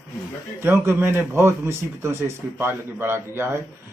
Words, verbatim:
क्योंकि मैंने बहुत मुसीबतों से इसकी पाल के बड़ा किया है।